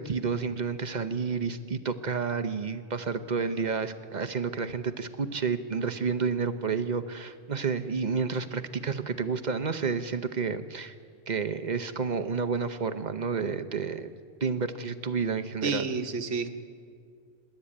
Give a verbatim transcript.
simplemente salir y, y tocar y pasar todo el día es- haciendo que la gente te escuche, recibiendo dinero por ello, no sé, y mientras practicas lo que te gusta, no sé, siento que, que es como una buena forma, ¿no? De, de, de invertir tu vida en general. Sí, sí, sí.